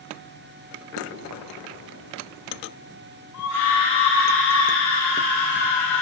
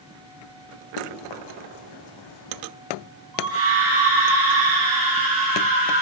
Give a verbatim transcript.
(no speech)